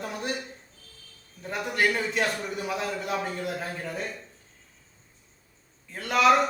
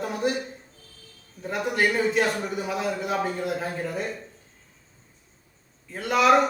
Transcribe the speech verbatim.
வந்து இந்த ரத்தத்தில் என்ன வித்தியாசம் இருக்குது, மதம் இருக்குதா அப்படிங்கிறத காமிக்கிறாரு. எல்லாரும்